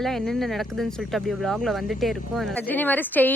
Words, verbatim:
என்னென்ன நடக்குதுன்னு சொல்லிட்டு அப்படியே vlogல வந்துட்டே இருக்கும். ரஜினி மாதிரி ஸ்டெய்